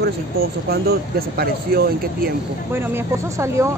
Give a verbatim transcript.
¿Sobre su esposo? ¿Cuándo desapareció? ¿En qué tiempo? Bueno, mi esposo salió